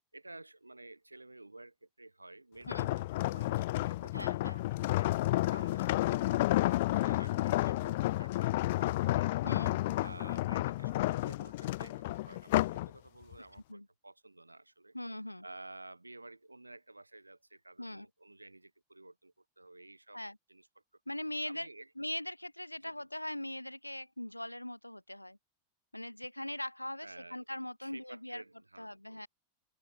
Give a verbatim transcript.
এটা স মানে ছেলে-মেয়ে উভয়ের ক্ষেত্রেই হয়। মেয়েদের ক্ষেত্রে একটু বেশি হয়। আ বিয়েবাড়িতে কথা বললে আমার খুব একটা পছন্দ না আসলে। হুম, হুম। আ বিয়েবাড়িতে অন্যের একটা বাসায় যাচ্ছি, তাদের হুম। অনু অনুযায়ী নিজেকে পরিবর্তন করতে হবে। এইসব হ্যাঁ। জিনিসপত্র। মানে আমি মেয়েদের এক মেয়েদের ক্ষেত্রে জি, যেটা জি। হতে হয় মেয়েদেরকে এক জলের মতো হতে হয়। মানে যেখানে রাখা হবে হ্যাঁ, সেখানকার মতন সেই বিহেভিয়ার পাত্রের করতে ধারণ হবে। করব। হ্যাঁ।